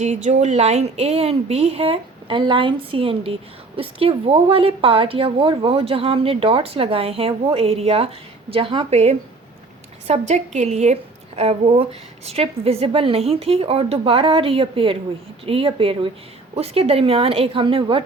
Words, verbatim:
जी जो line A and B है and line C and D, उसके वो वाले पार्ट या वो वो जहाँ हमने डॉट्स लगाए हैं वो एरिया जहाँ पे सब्जेक्ट के लिए वो स्ट्रिप विजिबल नहीं थी और दोबारा रीअपेयर हुई रीअपेयर हुई उसके दरमियान एक हमने वर्ड